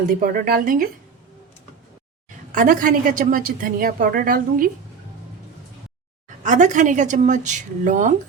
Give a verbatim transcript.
हल्दी पाउडर डाल देंगे, आधा खाने का चम्मच धनिया पाउडर डाल दूंगी, आधा खाने का चम्मच लौंग,